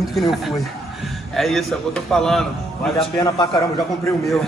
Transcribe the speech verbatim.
Que nem eu fui. É isso, é o que eu tô falando. Vale a pena pra caramba, eu já comprei o meu.